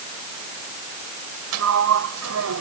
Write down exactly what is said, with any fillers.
(no speech)